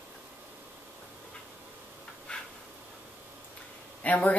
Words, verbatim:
And we're